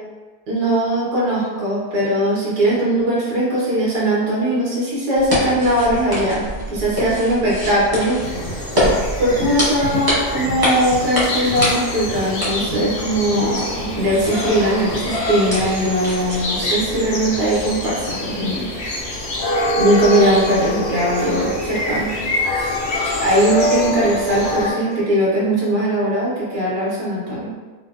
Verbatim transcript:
No conozco, pero si quieres un lugar fresco soy de San Antonio y no sé si se hacen carnavales allá. Quizás se hacen espectáculos, porque es una zona como tranquila, cultural, entonces como de disciplina, disciplina, y no, no sé si realmente hay comparsa. Nunca me llamo para que sepa. Hay uno que es en Carrizal, pero sí, que te digo que es mucho más elaborado que queda al lado de San Antonio.